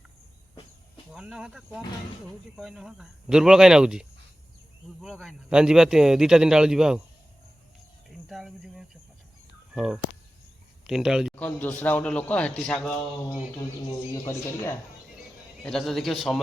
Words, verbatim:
ଦୁର୍ବଳ କାହିଁ ଲାଗୁଛି? ତାହେଲେ ଯିବା ଦୁଇଟା ତିନିଟା ବେଳକୁ ଯିବା ଆଉ। ହଉ ତିନିଟା ବେଳକୁ କ'ଣ ଦୋସରା ଗୋଟେ ଲୋକ ସେଠି ଶାଗ ଇଏ କରି କରିକା ଏଇଟା ତ ଦେଖିବ ସମୟ